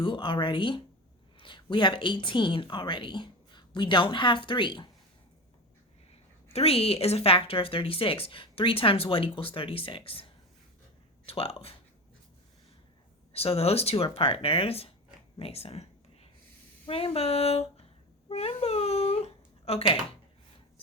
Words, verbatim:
already. We have eighteen already. We don't have three. three is a factor of thirty-six. three times what equals thirty-six? twelve. So those two are partners. Mason. Rainbow. Rainbow. Okay.